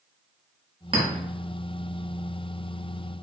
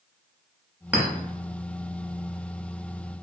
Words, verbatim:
(no speech)